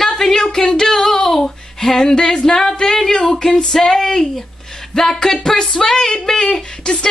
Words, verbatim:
nothing you can do, and there's nothing you can say that could persuade me to stay.